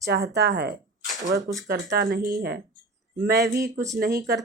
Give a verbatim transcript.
चाहता है, वह कुछ करता नहीं है। मैं भी कुछ नहीं करता